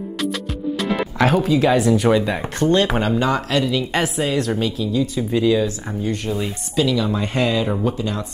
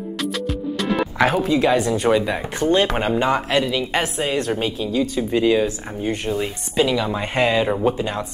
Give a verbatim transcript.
I hope you guys enjoyed that clip. When I'm not editing essays or making YouTube videos, I'm usually spinning on my head or whipping out